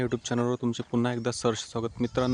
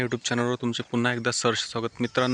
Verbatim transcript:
YouTube चॅनलवर तुमचे पुन्हा एकदा सहर्ष स्वागत मित्रांनो.